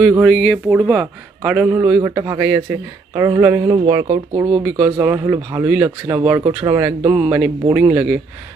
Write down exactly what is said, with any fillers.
ওই ঘরে গিয়ে পড়বা, কারণ হলো ওই ঘরটা ফাঁকাই আছে। কারণ হলো আমি এখানে ওয়ার্কআউট করবো, বিকজ আমার হলো ভালোই লাগছে না, ওয়ার্কআউট ছাড়া আমার একদম মানে বোরিং লাগে।